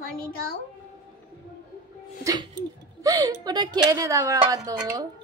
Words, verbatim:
পানি দাও ওটা খেয়ে নে তারপর আবার দেবো